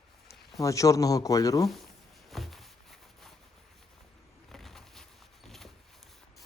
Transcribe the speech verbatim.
Вона чорного кольору.